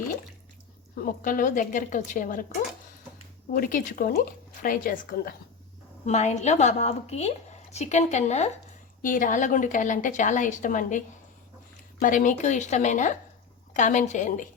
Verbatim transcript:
ముక్కలు దగ్గరికి వచ్చే వరకు ఉడికించుకొని ఫ్రై చేసుకుందాం. మా ఇంట్లో మా బాబుకి చికెన్ కన్నా ఈ రాళ్ళగుండుకాయలు అంటే చాలా ఇష్టం అండి. మరి మీకు ఇష్టమేనా? కామెంట్ చేయండి.